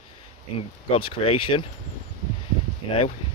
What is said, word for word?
in God's creation, you know.